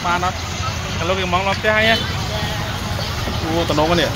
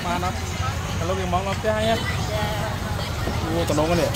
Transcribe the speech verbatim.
mà nó cái lô cái món nó té hay nhá. Ô tao nấu cái này.